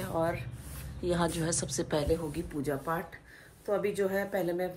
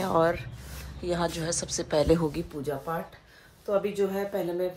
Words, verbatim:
और यहाँ जो है सबसे पहले होगी पूजा पाठ। तो अभी जो है पहले मैं